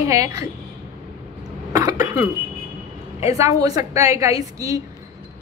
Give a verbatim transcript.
है। ऐसा हो सकता है गाइस कि